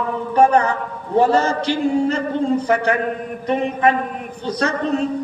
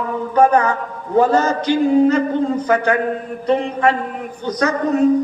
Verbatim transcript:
বলা ওয়ালাকিন্নাকুম ফাতানতুম আনফুসাকুম